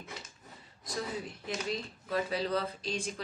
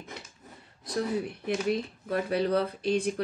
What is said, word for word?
So here we got value of a is equal